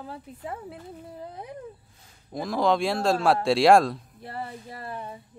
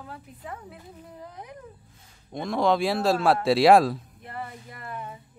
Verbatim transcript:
Miren, miren. Uno va viendo el material. Ya, ya.